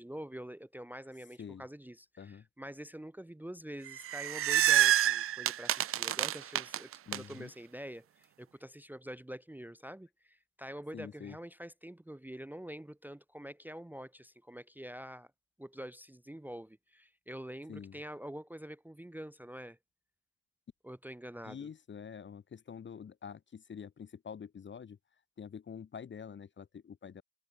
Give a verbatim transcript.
de novo, e eu, eu tenho mais na minha mente Sim. por causa disso. Uhum. Mas esse eu nunca vi duas vezes. Caiu uma boa ideia, assim, coisa pra assistir. Eu gosto das coisas, quando uhum. eu tô meio sem ideia, eu curto assistir um episódio de Black Mirror, sabe? Tá, é uma boa sim, ideia, porque sim. realmente faz tempo que eu vi ele, eu não lembro tanto como é que é o mote, assim, como é que é a, o episódio se desenvolve. Eu lembro sim. que tem a, alguma coisa a ver com vingança, não é? Ou eu tô enganado? Isso, é uma questão do, a, que seria a principal do episódio, tem a ver com o pai dela, né? Que ela te, o pai dela